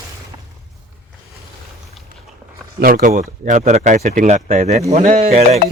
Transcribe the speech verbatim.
ನೋಡ್ಕೋಬಹುದು ಯಾವ ತರ ಕಾಯಿ ಸೆಟ್ಟಿಂಗ್ ಆಗ್ತಾ ಇದೆ.